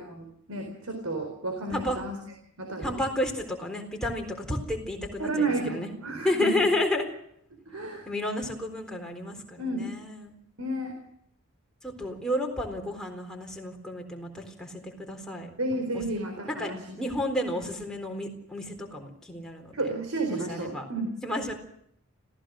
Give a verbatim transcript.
ね、ちょっとわかんない男性方でタンパク質とかね、ビタミンとか取ってって言いたくなっちゃいますけどね。でもいろんな食文化がありますからね。うん、ね、ちょっとヨーロッパのご飯の話も含めてまた聞かせてください。ぜひぜひまた。なんか日本でのおすすめのおみお店とかも気になるので、もしあればしましょう。